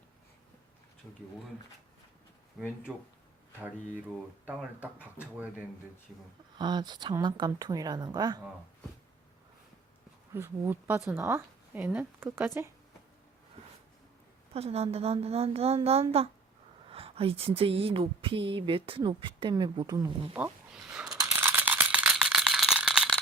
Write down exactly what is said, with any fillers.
저기 오른 왼쪽 다리로 땅을 딱 박차고 해야 되는데 지금. 아, 저 장난감통이라는 거야? 어. 그래서 못 빠져나와? 얘는 끝까지? 빠져나온다, 나온다, 나온다, 나온다, 나온다. 아, 이 진짜 이 높이, 매트 높이 때문에 못 오는 건가?